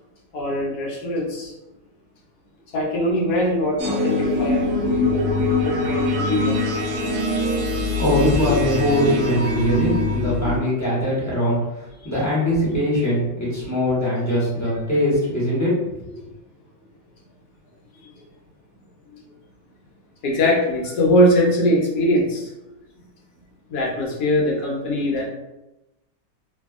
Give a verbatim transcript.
or in restaurants. So I can only imagine what authentic fire would be like. Oh, it was a whole event, really. The family gathered around. The anticipation, it's more than just the taste, isn't it? Exactly, it's the whole sensory experience, the atmosphere, the company, that